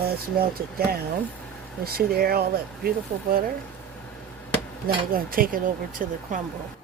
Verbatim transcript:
Let's melt it down. You see there all that beautiful butter? Now we're going to take it over to the crumble.